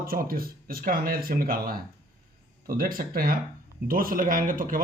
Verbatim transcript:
चौंतीस, इसका हमें एलसीएम निकालना है। तो देख सकते हैं आप, दो से लगाएंगे तो केवल